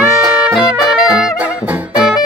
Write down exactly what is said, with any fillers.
(no speech)